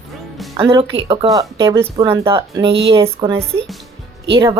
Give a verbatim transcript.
అందులోకి ఒక table spoon అంతా నెయ్యి వేసుకొనేసి ఈ రవ్వ